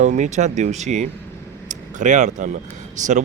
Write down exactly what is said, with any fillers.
नवमीच्या दिवशी खऱ्या अर्थानं सर्व